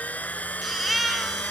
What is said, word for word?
(no speech)